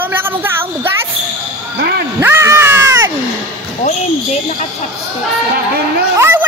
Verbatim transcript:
Wala ka mong kaong bugas? Nan! Nan! O hindi, naka-chopsticks.